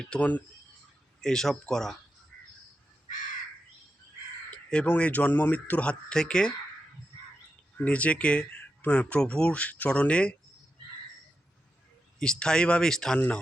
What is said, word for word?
কীর্তন এইসব করা এবং এই জন্ম মৃত্যুর হাত থেকে নিজেকে প্রভুর চরণে স্থায়ীভাবে স্থান নাও।